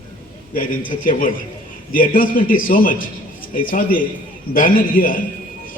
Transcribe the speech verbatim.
We are in such a world. The endorsement is so much. I saw the banner here.